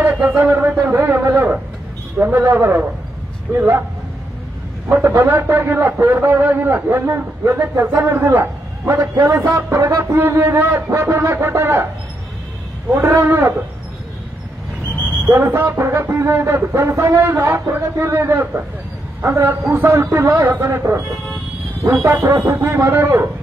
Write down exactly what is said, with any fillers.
ಕೆಲಸ ಮಾಡ್ಬೇಕಂದ್ರೆ M L A M L A ಅದಾರ ಇಲ್ಲ, ಮತ್ತೆ ಬಲಾಟಾಗಿಲ್ಲ, ತೋರ್ದಾಗಿಲ್ಲ, ಎಲ್ಲಿ ಎಲ್ಲೇ ಕೆಲಸ ನಡೆದಿಲ್ಲ. ಮತ್ತೆ ಕೆಲಸ ಪ್ರಗತಿಯಲ್ಲಿ ಫೋಟೋನ ಕೊಟ್ಟಾಗ ನೋಡಿರಲ್ಲ, ಅದು ಕೆಲಸ ಪ್ರಗತಿ ಇದೆ ಇದೆ ಅದು ಕೆಲಸನೇ ಇಲ್ಲ, ಪ್ರಗತಿಯಲ್ಲಿ ಇದೆ ಅಂತ ಅಂದ್ರೆ ಕೂಸ ಇಟ್ಟಿಲ್ಲ, ಹೆಸರಿಟ್ಟರು ಅಂತ ಇಂಥ ಪರಿಸ್ಥಿತಿ ಮಾಡೋರು.